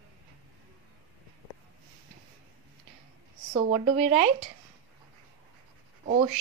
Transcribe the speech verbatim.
So what do we write? Ocean.